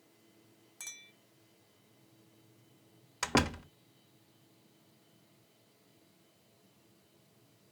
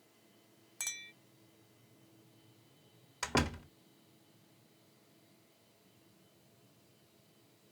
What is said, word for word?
(no speech)